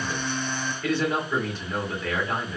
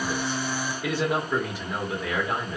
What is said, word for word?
It is enough for me to know that they are diamonds.